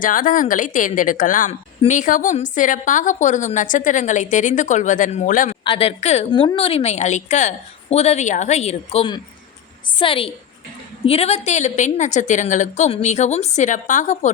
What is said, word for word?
ஜாதகங்களை தேர்ந்தெடுக்கலாம். மிகவும் சிறப்பாக பொருந்தும் நட்சத்திரங்களை தெரிந்து கொள்வதன் மூலம் அதற்கு முன்னுரிமை அளிக்க உதவியாக இருக்கும். சரி, இருபத்தேழு பெண் நட்சத்திரங்களுக்கும் மிகவும் சிறப்பாக